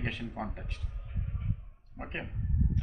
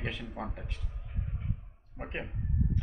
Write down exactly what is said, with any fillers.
application context. Okay.